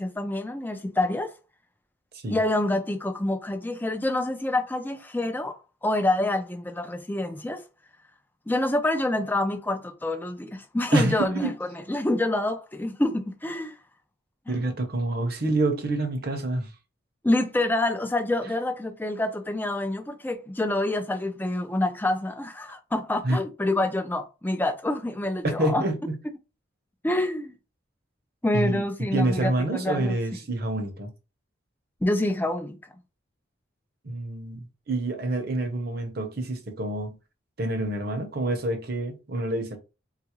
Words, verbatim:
también universitarias y Sí. había un gatico como callejero. Yo no sé si era callejero o era de alguien de las residencias. Yo no sé, pero yo lo entraba a mi cuarto todos los días. Yo dormía con él. Yo lo adopté. El gato como auxilio, quiero ir a mi casa. Literal, o sea, yo de verdad creo que el gato tenía dueño porque yo lo veía salir de una casa, pero igual yo no, mi gato, y me lo llevaba. Pero ¿Y, y sí, no, tienes mi gatico hermanos o la verdad eres sí. hija única? Yo soy hija única. Mm, ¿Y en, al- en algún momento quisiste como tener un hermano? Como eso de que uno le dice